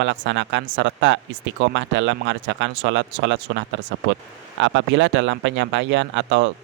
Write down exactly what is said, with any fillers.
melaksanakan serta istiqomah dalam mengerjakan sholat-sholat sunnah tersebut. Apabila dalam penyampaian atau